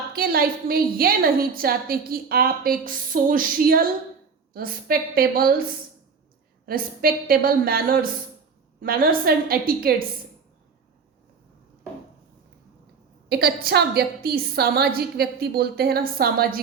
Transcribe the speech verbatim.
आपके लाइफ में ये नहीं चाहते कि आप एक social रिस्पेक्टेबल्स respectable manners manners and etiquettes, एक अच्छा व्यक्ति, सामाजिक व्यक्ति बोलते हैं ना, सामाजिक